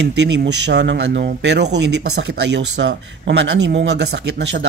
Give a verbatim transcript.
Intini mo siya ng ano, pero kung hindi pa sakit ayaw sa maman ani mo nga gasakit na siya